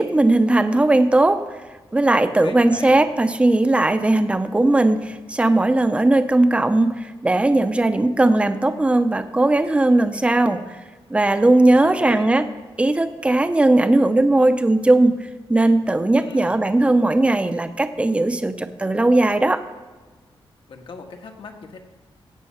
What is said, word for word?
Mình hình thành thói quen tốt, với lại tự quan sát và suy nghĩ lại về hành động của mình sau mỗi lần ở nơi công cộng để nhận ra điểm cần làm tốt hơn và cố gắng hơn lần sau. Và luôn nhớ rằng á, ý thức cá nhân ảnh hưởng đến môi trường chung, nên tự nhắc nhở bản thân mỗi ngày là cách để giữ sự trật tự lâu dài đó. Mình có một cái thắc mắc như thế